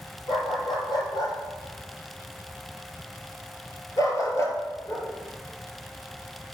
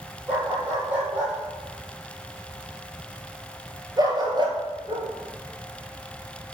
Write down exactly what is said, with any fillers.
(no speech)